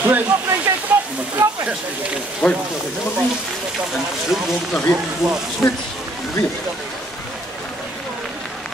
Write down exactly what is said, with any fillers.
Twee. Kom op, Linke, kom op, trappen. Hoi. En Smit. Vier.